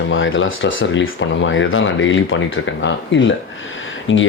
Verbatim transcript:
இதெல்லாம் ஸ்ட்ரெஸ்ஸை ரிலீஃப் பண்ணுமா, இதை தான் நான் டெய்லி பண்ணிகிட்ருக்கேன்னா இல்லை. இங்கே